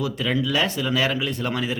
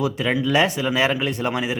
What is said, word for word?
இருபத்தி ரெண்டில் சில நேரங்களில் சில மனிதர்கள்